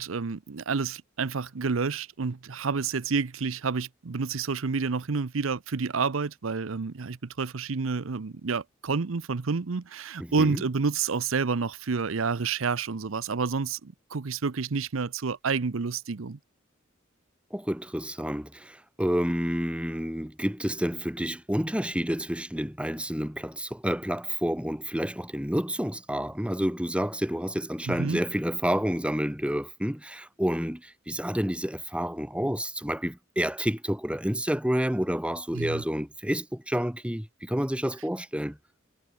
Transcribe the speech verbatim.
ähm, alles einfach gelöscht und habe es jetzt jeglich habe ich benutze ich Social Media noch hin und wieder für die Arbeit, weil, ähm, ja, ich betreue verschiedene, ähm, ja, Konten von Kunden und, Mhm. äh, benutze es auch selber noch für, ja, Recherche und so was. Aber sonst gucke ich's wirklich nicht mehr zur Eigenbelustigung. Auch interessant. Ähm, gibt es denn für dich Unterschiede zwischen den einzelnen Platzo äh, Plattformen und vielleicht auch den Nutzungsarten? Also, du sagst ja, du hast jetzt anscheinend Mhm. sehr viel Erfahrung sammeln dürfen. Und wie sah denn diese Erfahrung aus? Zum Beispiel eher TikTok oder Instagram oder warst du eher Mhm. so 'n Facebook-Junkie? Wie kann man sich das vorstellen?